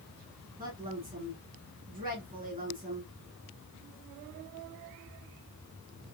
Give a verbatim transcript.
but lonesome, dreadfully lonesome.